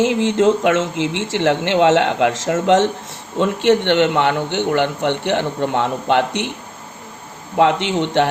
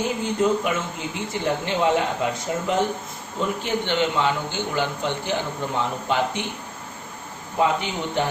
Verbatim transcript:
भी दो कणों के बीच लगने वाला आकर्षण बल उनके द्रव्यमानों के गुणनफल के अनुक्रमानुपाती पाती होता है।